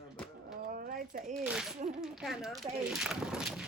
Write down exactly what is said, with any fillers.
Alright, sa is. Kano? Sa is.